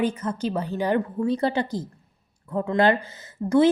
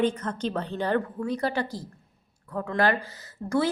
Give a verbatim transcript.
এই খাকি বাহিনীর ভূমিকাটা কি? ঘটনার দুই